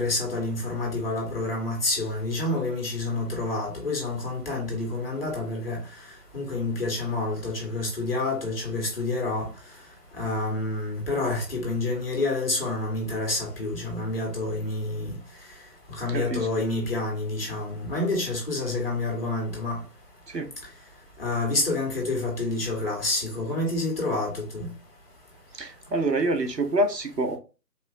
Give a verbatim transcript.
interessato all'informatica e alla programmazione, diciamo che mi ci sono trovato. Poi sono contento di come è andata perché comunque mi piace molto ciò che ho studiato e ciò che studierò, um, però eh, tipo ingegneria del suono non mi interessa più, cioè ho cambiato i miei, ho cambiato i miei piani, diciamo. Ma invece, scusa se cambio argomento, ma sì. uh, visto che anche tu hai fatto il liceo classico, come ti sei trovato tu? Allora, io al liceo classico